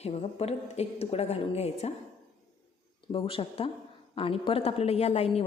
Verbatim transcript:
हे बघा परत एक तुकडा घालून घ्यायचा बघू शकता आणि परत आपल्याला या लाईनीवर